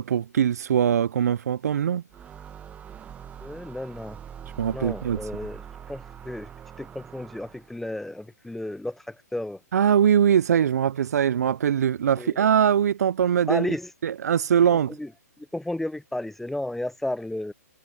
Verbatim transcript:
pour qu'il soit comme un fantôme, non? Euh, non, non, Je me rappelle non, pas de ça. euh, je pense que, que tu t'es confondu avec le, avec le, l'autre acteur. Ah oui, oui, ça y est, je me rappelle, ça y est, je me rappelle de la fille. Oui. Ah oui, tonton Madani, Thalys, elle était j'ai insolente. confondu, j'ai confondu avec Thalys. Et non, Yassar, le,